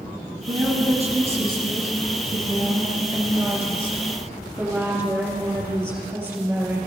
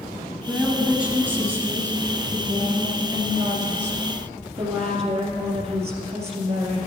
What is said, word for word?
Well, virtually ceased, the born and darkness, the latter, or at least customary